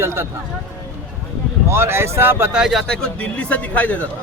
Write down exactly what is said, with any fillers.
चलता था और ऐसा बताया जाता है कि दिल्ली से दिखाई देता था।